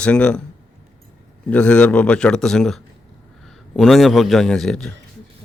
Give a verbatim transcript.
ਸਿੰਘ ਜਥੇਦਾਰ ਬਾਬਾ ਚੜ੍ਹਤ ਸਿੰਘ ਉਹਨਾਂ ਦੀਆਂ ਫੌਜਾਂ ਆਈਆਂ ਸੀ ਅੱਜ।